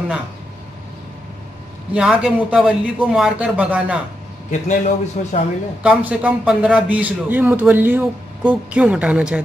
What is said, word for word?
यहाँ के मुतवल्ली को मारकर भगाना। कितने लोग इसमें शामिल हैं? कम से कम पंद्रह बीस लोग। ये मुतवल्लियों को क्यों हटाना चाहते हैं?